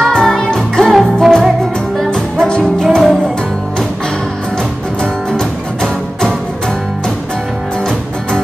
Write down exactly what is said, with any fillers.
could afford what you get.